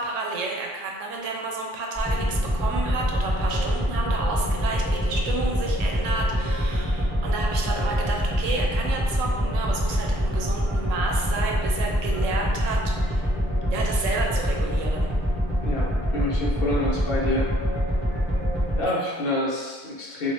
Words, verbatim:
Parallelen erkannt, ne, mit der man mal so ein paar Tage nichts bekommen hat oder ein paar Stunden haben da ausgereicht, wie die Stimmung sich ändert. Und da habe ich dann aber gedacht, okay, er kann ja zocken, ne, aber es muss halt im gesunden Maß sein, bis er gelernt hat, ja, das selber zu regulieren. Ja, ich bin voll und ganz bei dir. Ja, ich finde das extrem